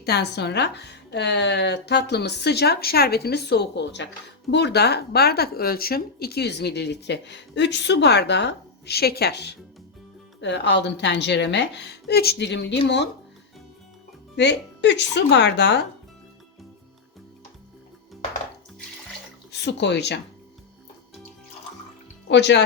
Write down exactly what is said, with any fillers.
sonra e, tatlımız sıcak, şerbetimiz soğuk olacak. Burada bardak ölçüm iki yüz mililitre. üç su bardağı şeker e, aldım tencereme. üç dilim limon ve üç su bardağı su koyacağım. Ocağa